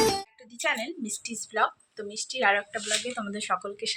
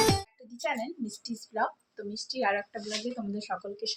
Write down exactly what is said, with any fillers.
To the channel মিষ্টিস blog. তো মিষ্টির আরো একটা ব্লগে তোমাদের সকলকে